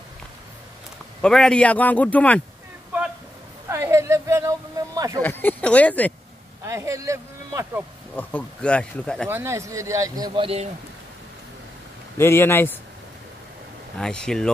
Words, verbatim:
But brother, you are going good too, man. But I head left and over me mash up. What you say? I head left me mash up. Oh gosh, look at that. One nice lady out there, buddy. Lady, you're nice. Ah, she loves